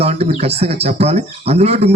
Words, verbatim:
అంటే మీరు ఖచ్చితంగా చెప్పాలి. అందులో